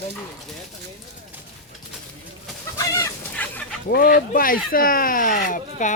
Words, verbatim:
ओ भाई साहब